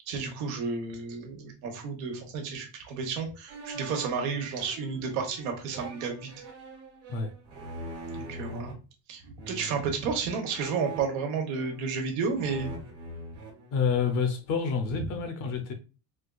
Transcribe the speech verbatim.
Tu sais, du coup, je, je m'en fous de Fortnite, tu sais, je fais plus de compétition. Puis, des fois, ça m'arrive, je lance une ou deux parties, mais après, ça me gave vite. Ouais. Donc, euh, voilà. Toi, tu fais un peu de sport sinon? Parce que je vois, on parle vraiment de, de jeux vidéo, mais. Euh, bah, sport, j'en faisais pas mal quand j'étais